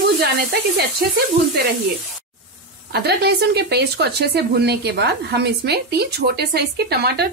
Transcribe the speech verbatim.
भून जाने तक इसे अच्छे से भूनते रहिए। अदरक लहसुन के पेस्ट को अच्छे से भूनने के बाद हम इसमें तीन छोटे साइज के टमाटर